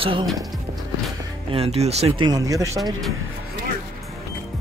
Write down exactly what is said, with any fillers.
So, and do the same thing on the other side.